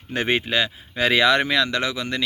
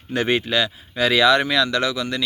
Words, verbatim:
இந்த வீட்டில் வேறு யாருமே அந்தளவுக்கு வந்து